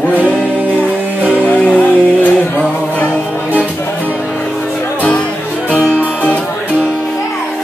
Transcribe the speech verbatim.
Way home.